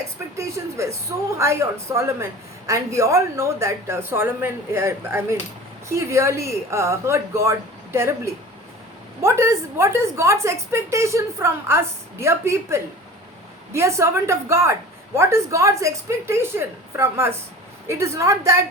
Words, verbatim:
expectations were so high on Solomon, and we all know that uh, Solomon, uh, I mean, he really uh, hurt God terribly. What is, what is God's expectation from us, dear people, dear servant of God? What is God's expectation from us? It is not that